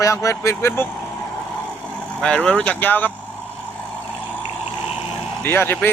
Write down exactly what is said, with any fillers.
ไปยังเฟซเฟซบุ๊กแม่รวยรู้จักยาวครับเดี๋ยวที